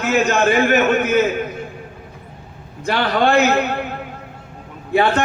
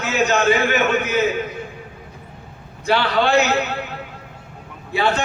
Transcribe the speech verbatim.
जहाँ रेलवे होती है, जहाँ हवाई यातायात